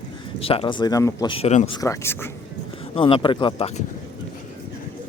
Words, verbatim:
Ще раз зайдемо на площу Ринок з Краківську. Ну, наприклад, так.